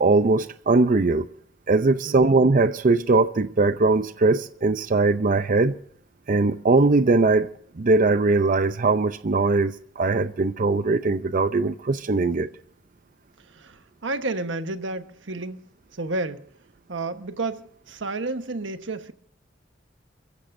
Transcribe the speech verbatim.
almost unreal, as if someone had switched off the background stress inside my head, and only then I did I realize how much noise I had been tolerating without even questioning it. I can imagine that feeling so well uh, because silence in nature